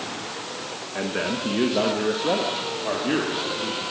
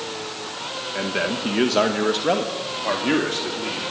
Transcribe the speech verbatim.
and then to use our nearest relative, our nearest